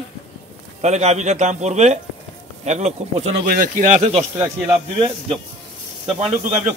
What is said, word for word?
তাহলে গাভিটার দাম পড়বে এক লক্ষ পঁচানব্বই হাজার কিনা আছে, দশ টাকা খেয়ে লাভ দিবে। তা পান্ডু একটু গাভিটা